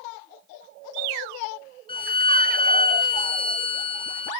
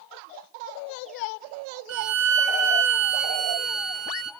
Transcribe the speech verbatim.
(no speech)